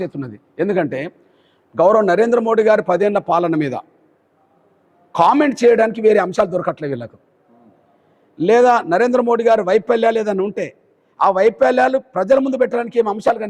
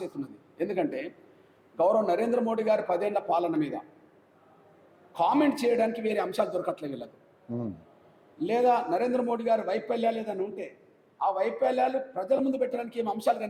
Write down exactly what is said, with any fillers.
ఉన్నది. ఎందుకంటే గౌరవ నరేంద్ర మోడీ గారి పదేళ్ల పాలన మీద కామెంట్ చేయడానికి వేరే అంశాలు దొరకట్లేదు వీళ్ళకు. లేదా నరేంద్ర మోడీ గారి వైఫల్యాలు ఏదైనా ఉంటే ఆ వైఫల్యాలు ప్రజల ముందు పెట్టడానికి ఏం అంశాలు